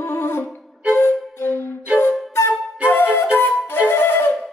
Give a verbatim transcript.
(no speech)